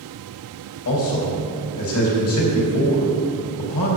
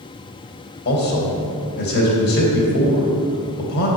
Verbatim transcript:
Also, as has been said before, upon